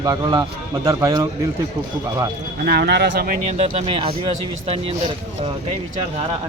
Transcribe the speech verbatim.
બાકરોલના મતદાર ભાઈઓનો દિલથી ખૂબ ખૂબ આભાર. અને આવનારા સમયની અંદર તમે આદિવાસી વિસ્તારની અંદર કઈ વિચારધારા